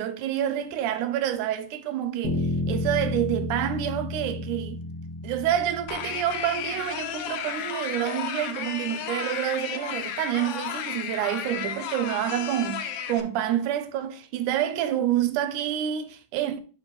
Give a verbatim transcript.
he querido recrearlo, pero sabes que como que eso de, de, de pan viejo que, que, o sea, yo nunca he tenido un pan viejo, yo compro pan y me dura un día y como que no te logro hacer la receta, no sé si será diferente porque uno haga con, con pan fresco y sabe que justo aquí, eh,